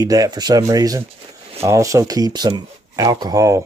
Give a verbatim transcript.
Need that for some reason. I also keep some alcohol